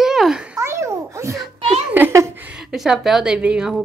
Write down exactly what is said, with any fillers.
O chapéu, daí veio uma roupa.